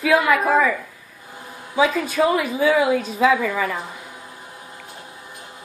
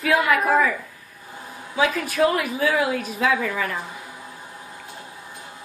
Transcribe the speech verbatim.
Feel my cart. My controller's literally just vibrating right now.